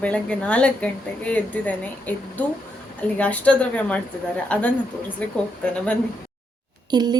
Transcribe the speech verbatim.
ಬೆಳಗ್ಗೆ ನಾಲ್ಕು ಗಂಟೆಗೆ ಎದ್ದಿದ್ದಾನೆ. ಎದ್ದು ಅಲ್ಲಿಗೆ ಅಷ್ಟದ್ರವ್ಯ ಮಾಡ್ತಿದ್ದಾರೆ, ಅದನ್ನು ತೋರಿಸ್ಲಿಕ್ಕೆ ಹೋಗ್ತಾನೆ. ಬನ್ನಿ. ಇಲ್ಲಿ